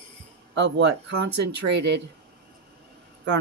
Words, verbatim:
of what? Concentrated